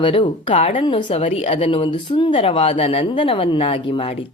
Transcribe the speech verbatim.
ಅವರು ಕಾಡನ್ನು ಸವರಿ ಅದನ್ನು ಒಂದು ಸುಂದರವಾದ ನಂದನವನ್ನಾಗಿ ಮಾಡಿದರು.